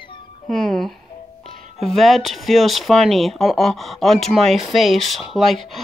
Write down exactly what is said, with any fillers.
Hmm. That feels funny on, on, onto my face, like